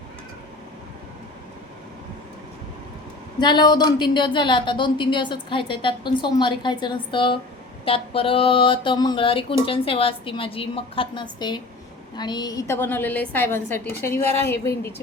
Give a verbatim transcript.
झालं हो, दोन तीन दिवस झाला आता. दोन तीन दिवसच खायचं आहे. त्यात पण सोमवारी खायचं नसतं. त्यात परत मंगळवारी कुंचन सेवा असते माझी, मग खात नसते. आणि इथं बनवलेलं आहे साहेबांसाठी. शनिवार आहे भेंडीची